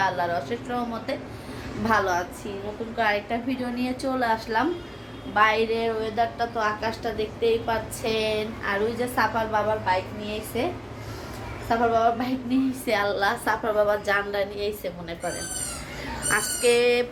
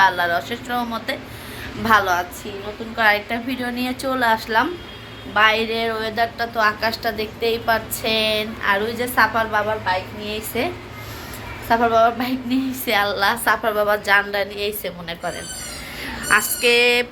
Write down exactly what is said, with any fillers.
আল্লাহর অশেষ রহমতে ভালো আছি। নতুন করে আরেকটা ভিডিও নিয়ে চলে আসলাম। বাইরের ওয়েদারটা তো আকাশটা দেখতেই পাচ্ছেন। আর ওই যে সাফার বাবার বাইক নিয়ে এসে সাফার বাবার বাইক নিয়ে এসে আল্লাহ সাফার বাবার জানটা নিয়ে এসে মনে করেন। আজকে